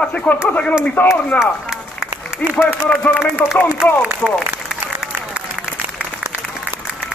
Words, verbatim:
Ma c'è qualcosa che non mi torna in questo ragionamento contorto.